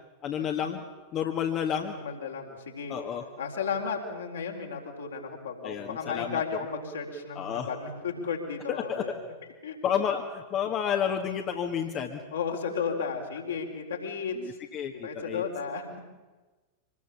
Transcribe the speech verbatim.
ano na lang, normal na lang. Normal na lang, sige. Oo. Ah, salamat, hanggang ngayon may natutunan ako pa Ayun, baka salamat maengganyo din. akong mag-search ng Oo. badminton court dito. Baka ma baka makalaro din kita kung minsan. Oo, sa Dota. Sige, kita-kits. Sige, Kita-kits sa kita-kits. Dota.